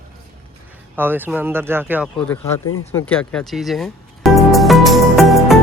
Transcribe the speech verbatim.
अब इसमें अंदर जाके आपको दिखाते हैं इसमें क्या क्या चीज़ें हैं।